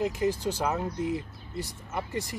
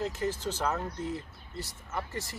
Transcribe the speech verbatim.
Die Kiste zu sagen, die ist abgesichert.